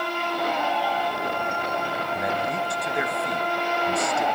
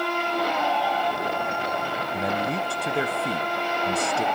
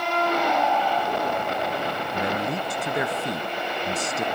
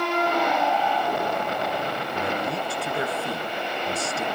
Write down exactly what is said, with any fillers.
Now leap to their feet and stick